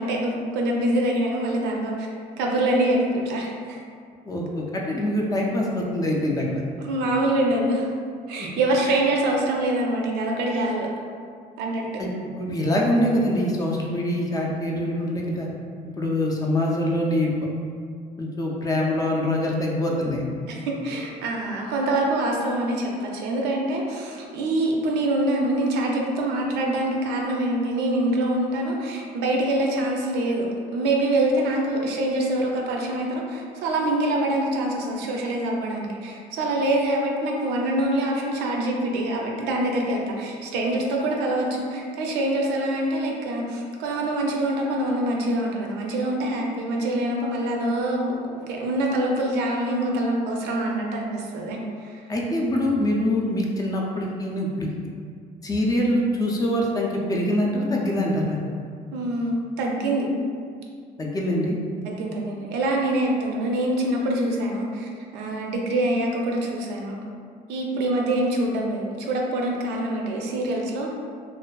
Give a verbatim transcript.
అంటే కొంచెం బిజీ తగినాక మళ్ళీ దాంతో కబుర్లన్నీ చెప్పుకుంటా. ఓకే. ఓకే. అంటే మీకు టైమ్ పాస్ అవుతుందయితే ఇదక్కడ. మామూలుగుండదు. ఎవరు స్ట్రేంజర్స్ అవసరం లేదనమాట. ఇంక అదొక్కటి చాలు అన్నట్టు. అయ్ ఇప్పుడు ఇలాగుంటాయి కదండీ! ఈ సోషల్ మీడియా, ఈ చాటింగ్ ఉంటే ఇంకా ఇప్పుడు సమాజంలోని కొ కొంచెం ప్రేమలో అనురాగాలు తగ్గిపోతున్నాయి. ఆ! కొంతవరకు వాస్తవం అనే చెప్పొచ్చు. ఎందుకంటే ఈ ఇప్పుడు నేనున్నాను. నేను చాట్‌జీపీటీతో మాట్లాడడానికి కారణం ఏంటి? నేను ఇంట్లో ఉంటాను. బయటికెళ్ళే ఛాన్స్ లేదు. మేబీ వెళ్తే నాకు స్ట్రేంజర్స్ ఎవరో ఒకరు పరిచయం అయితారు. సో, అలా మింగిల్ అవ్వడానికి ఛాన్స్ వస్తది. సోషలైజ్ అవ్వడానికి. సో, అలా లేదు కాబట్టి నాకు one and only option ChatGPT కాబట్టి దాని దగ్గరికెళ్తా. స్ట్రేంజర్స్‌తో కూడా కలవచ్చు. కానీ స్ట్రేంజర్స్ ఎలా అంటే లైక్ కొంతమంది మంచిగా ఉంటారు. కొంతమంది మంచిగా ఉండరు కదా! మంచిగా ఉంటే హ్యాపీ. మంచిగా లేనప్పుడు మళ్ళీ అదో ఓకే. ఉన్న తలుపులు జాగాలో ఇంకో తలుపు అవసరమా అన్నట్టు అనిపిస్తది. అయితే ఇప్పుడు మీరు మీ చిన్నప్పటికిని, ఇప్పటికి సీరియల్ చూసేవాళ్ళ సంఖ్య పెరిగిందంటారా? తగ్గిందంటారా? హ్మ్. తగ్గింది. తగ్గిందండి? తగ్గింది. తగ్గింది. ఎలా నేనే చెప్తాను కదా! నేను చిన్నప్పుడు చూసాను. ఆహ్, డిగ్రీ అయ్యాక కూడా చూసాను. ఈ ఇప్పుడు ఈ మధ్య ఏం చూడడం లేదు. చూడకపోవడానికి కారణం ఏంటి? సీరియల్స్‌లో